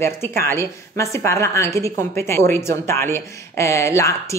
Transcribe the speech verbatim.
verticali, ma si parla anche di competenze orizzontali. Eh, la T